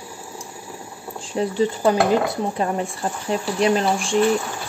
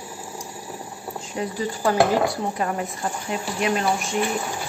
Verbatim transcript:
Je laisse deux trois minutes, mon caramel sera prêt pour bien mélanger